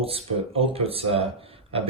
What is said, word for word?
Outputs uh, a